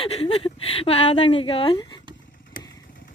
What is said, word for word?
มาเอาทางนี้ก่อน